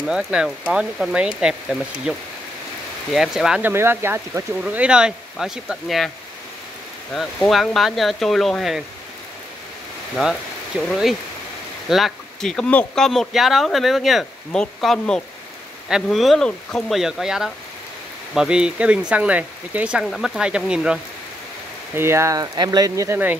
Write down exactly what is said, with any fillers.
Mấy bác nào có những con máy đẹp để mà sử dụng thì em sẽ bán cho mấy bác giá chỉ có triệu rưỡi thôi, bao ship tận nhà. Đó, cố gắng bán cho trôi lô hàng. Đó, triệu rưỡi là chỉ có một con một giá đó này mấy bác nha. Một con một. Em hứa luôn không bao giờ có giá đó. Bởi vì cái bình xăng này, cái chế xăng đã mất hai trăm nghìn rồi. Thì à, em lên như thế này